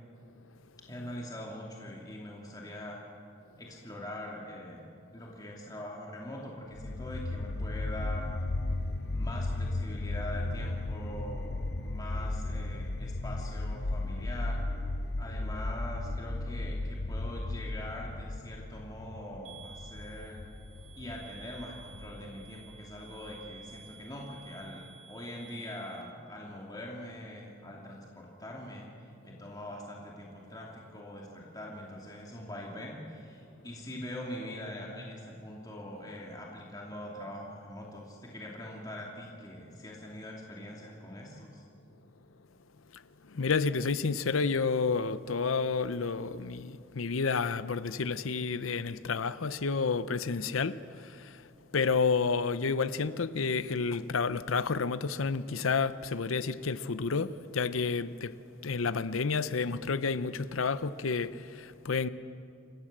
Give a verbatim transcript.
He analizado mucho y y me gustaría explorar, eh, lo que es trabajo remoto, porque siento de que me puede dar más flexibilidad de tiempo, más, eh, espacio familiar. Además, creo que que puedo llegar de cierto modo a ser y a tener más control de mi tiempo, que es algo de que siento que no, porque al hoy en día, al moverme, al transportarme, me toma bastante tiempo el tráfico, despertarme, entonces es un vaivén. Y sí veo mi vida en este punto, eh, aplicando a trabajos remotos. Te quería preguntar a ti que si has tenido experiencias con estos. Mira, si te soy sincero, yo todo lo, mi, mi vida, por decirlo así, de- en el trabajo ha sido presencial, pero yo igual siento que el tra- los trabajos remotos son quizás, se podría decir que el futuro, ya que de- en la pandemia se demostró que hay muchos trabajos que pueden